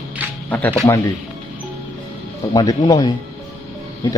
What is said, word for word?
Ada truk mandi. Truk mandi kuno ini. Ini